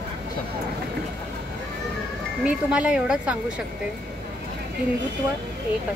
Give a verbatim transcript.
मी तुम्हाला एवढंच सांगू शकते, हिंदुत्व एक